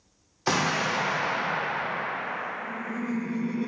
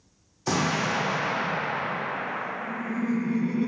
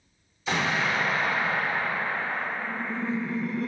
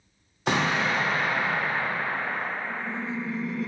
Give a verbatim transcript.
(no speech)